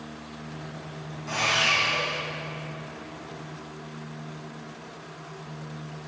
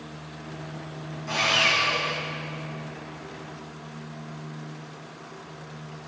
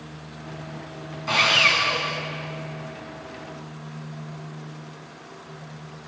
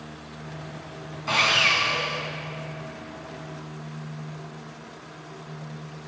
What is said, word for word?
(no speech)